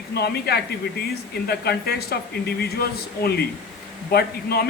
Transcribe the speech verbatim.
economic activities in the context of individuals only, but economic